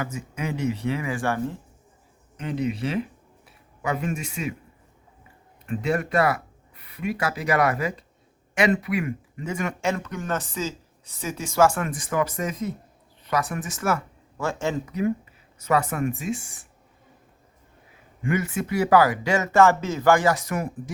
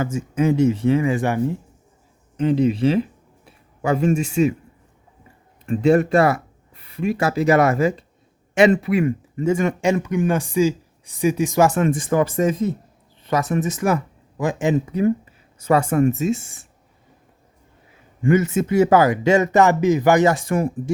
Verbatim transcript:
On dit un devient, mes amis, un devient. On va venir dire delta flux cap égal avec n prime. Nous disons n prime là c'est c'était soixante-dix là observé. soixante-dix là. Ouais, n prime soixante-dix multiplié par delta B variation